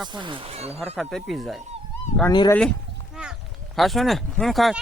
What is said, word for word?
નાખો ને એટલે હરખા તપી જાય. કા નિરાલી ખાશો ને? હું ખાશ